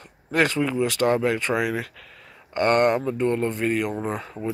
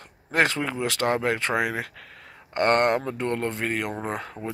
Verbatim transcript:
next week we'll start back training. Uh, I'm gonna do a little video on her with